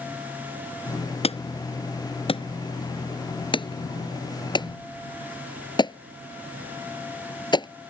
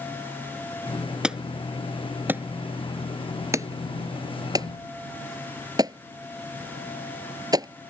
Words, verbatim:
(no speech)